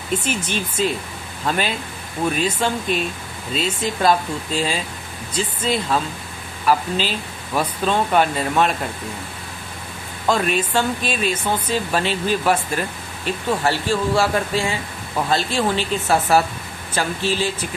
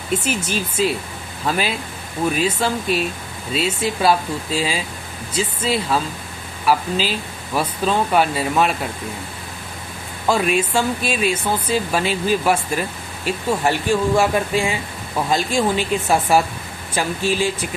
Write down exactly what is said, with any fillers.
इसी जीव से हमें वो रेशम के रेशे प्राप्त होते हैं जिससे हम अपने वस्त्रों का निर्माण करते हैं। और रेशम के रेशों से बने हुए वस्त्र एक तो हल्के हुआ करते हैं और हल्के होने के साथ साथ चमकीले,